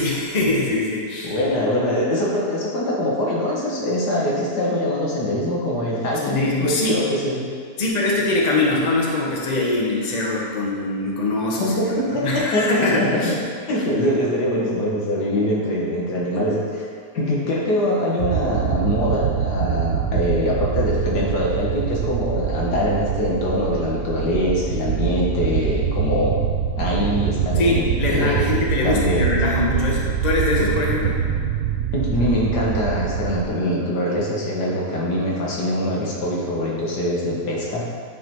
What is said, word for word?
Buena, buena. Eso, cuen- eso cuenta como hobby, ¿no? Eso es- esa, existe algo llamado senderismo, como el hiking. Senderismo, Yo, yo creo que sí. sí. Sí, pero este tiene caminos, ¿no? No es como que estoy ahí en el cerro con, con osos y todo, ¿no? Estaría buenísimo eso, o sea, vivir entre, entre animales. Que, que- creo que hay una moda, ah, eh, aparte de, dentro del hiking, que es como andar en este entorno de la naturaleza, el ambiente, como ahí estar Sí, ahí, le- a la eh, gente que le gusta y le relaja caliente. mucho eso. ¿Tú eres de esos, por ejemplo? A mí me encanta estar en la naturaleza, si hay algo que a mí me fascina, uno de mis hobbies favoritos es el pesca.